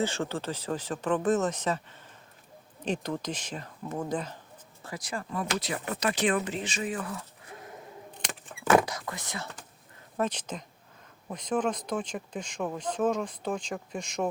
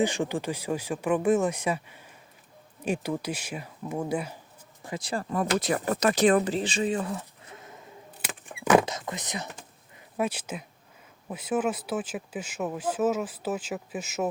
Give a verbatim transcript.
Що тут ось ось пробилося. І тут іще буде. Хоча, мабуть, я отак і обріжу його. Отак ось. Бачите? Ось росточок пішов, ось росточок пішов.